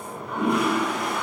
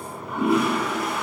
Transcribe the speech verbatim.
(no speech)